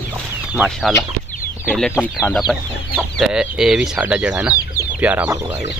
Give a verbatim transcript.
माशाल्लाह पेलेट भी खांदा पे ते ये भी साडा जड़ा है ना प्यारा मुर्गा है।